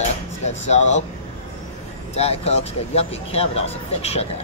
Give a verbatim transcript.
It's got Zaro, Diet Coke, it's got Yuppie, Caramel's, a thick sugar.